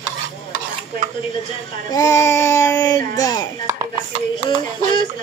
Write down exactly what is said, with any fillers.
Ang kwento nila dyan, parang there, there. Nasa evacuation center sila.